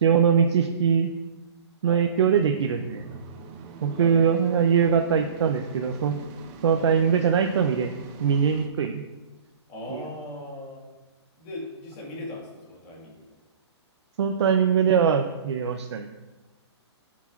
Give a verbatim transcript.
潮の満ち引きの影響でできるんで、僕は夕方行ったんですけど、その、そのタイミングじゃないと見れ、見れにくい。ああ、で、実際見れたんですか、そのタイミング？そのタイミングでは見れましたね。